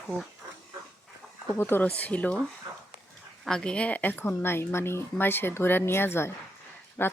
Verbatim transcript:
খুব কবুতরও ছিল আগে, এখন নাই, মানে মাইসে ধরে নিয়ে যায়।